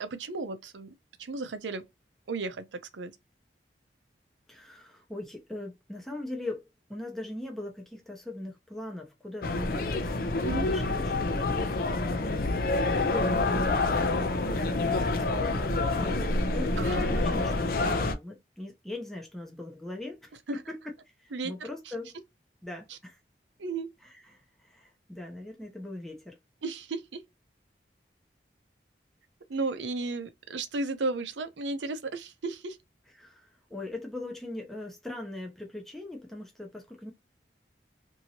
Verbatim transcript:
А почему вот, почему захотели уехать, так сказать? Ой, э, на самом деле у нас даже не было каких-то особенных планов куда-то уехать. Мы лишь решили уехать посмотреть Мы не я не знаю, что у нас было в голове. Мы Ветер. просто да, Мгм. да, наверное, это был ветер. Ну и что из этого вышло? Мне интересно. Ой, это было очень, э, странное приключение, потому что поскольку